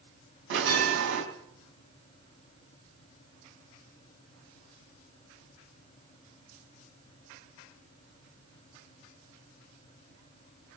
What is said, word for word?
(no speech)